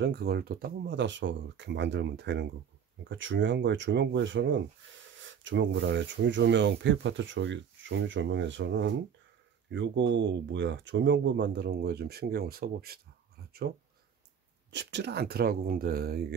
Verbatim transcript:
그걸 또 다운받아서 이렇게 만들면 되는 거고. 그러니까 중요한 거예요. 조명부에서는, 조명부란에 종이조명 페이퍼트 종이조명에서는 요거 뭐야 조명부 만드는 거에 좀 신경을 써봅시다. 알았죠? 쉽지는 않더라고. 근데 이게